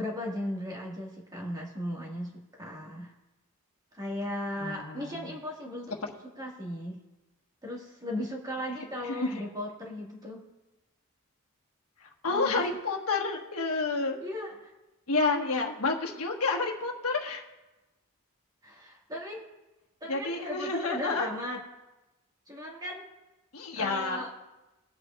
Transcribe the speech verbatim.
Berapa genre aja sih Kak, nggak semuanya suka. Kayak hmm. Mission Impossible tuh suka sih. Terus lebih suka lagi kalau Harry Potter gitu tuh. Oh, Harry Potter. Iya. Uh. Iya, ya, bagus juga Harry Potter. Tapi tapi jadi udah tamat. Cuman kan iya. Uh,